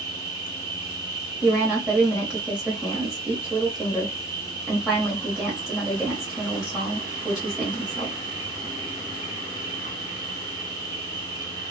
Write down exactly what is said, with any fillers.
He ran up every minute to kiss her hands, each little finger, and finally he danced another dance to an old song, which he sang himself.